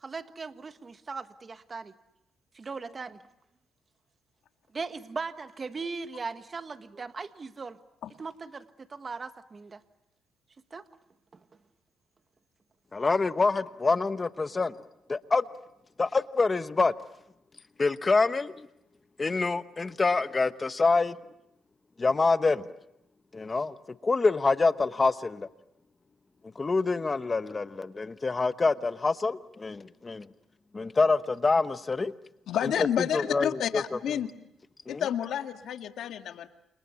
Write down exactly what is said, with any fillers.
خليتوا كيف قروشكم يشتغل في اتجاه تاني في دولة تاني. ده إثبات الكبير يعني إن شاء الله قدام أي زول أنت ما بتقدر تطلع راسك من ده. شفتها؟ كلامك واحد مية بالمية. ده أك... ده أكبر إثبات بالكامل إنه أنت قاعد تساعد جماعة ديل you know في كل الحاجات الحاصل ده including ال ال ال الانتهاكات الحصل من من من طرف الدعم السريع. بعدين بعدين شفت يا مين انت ملاحظ حاجه ثانيه لما